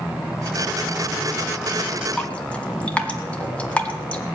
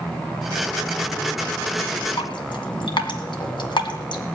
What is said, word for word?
(no speech)